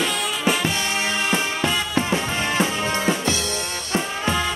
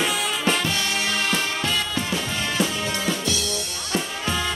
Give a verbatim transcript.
(no speech)